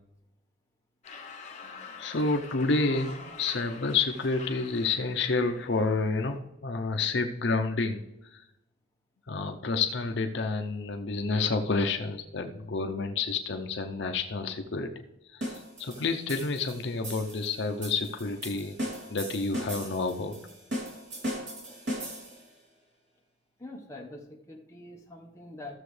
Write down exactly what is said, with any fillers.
So today, cybersecurity is essential for you know uh, safe grounding uh, personal data and uh, business operations, that government systems and national security. So please tell me something about this cybersecurity that you have know about. Yeah, cybersecurity is something that